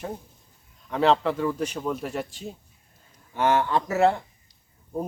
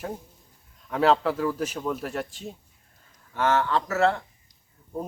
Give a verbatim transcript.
আমি আপনাদের উদ্দেশ্যে বলতে চাচ্ছি আপনারা